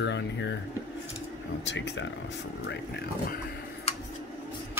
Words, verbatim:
on here. I'll take that off right now.